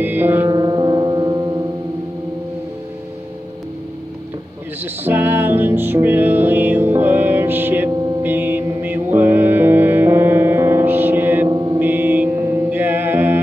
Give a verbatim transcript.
Is the silence really worshiping me? Worshiping God?